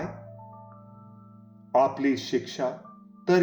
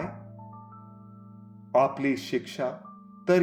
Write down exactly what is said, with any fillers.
आपली शिक्षा